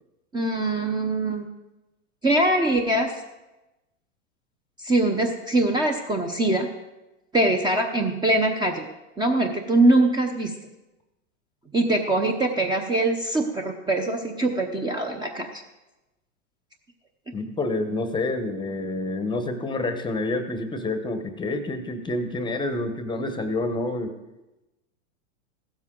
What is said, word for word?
Mm, ¿qué harías si, un des- si una desconocida te besara en plena calle? Una mujer que tú nunca has visto y te coge y te pega así el súper beso así chupeteado en la calle. Híjole, no sé, eh, no sé cómo reaccionaría al principio, sería como que, ¿qué? ¿Qué, qué, quién, quién eres? ¿De dónde salió? ¿No?